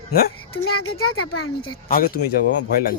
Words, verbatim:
না তুমি আগে যাও তারপর আমি যাচ্ছি। আগে তুমি যাও, আমার ভয় লাগছে।